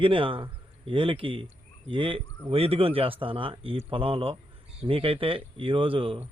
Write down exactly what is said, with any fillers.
ఈయన ఏలికి ఏ వైదికం చేస్తానా ఈ పొలంలో మీకైతే ఈరోజు